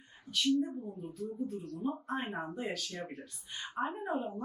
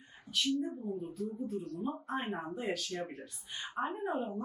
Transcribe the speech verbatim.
içinde bulunduğu duygu durumunu aynı anda yaşayabiliriz. Aynen öyle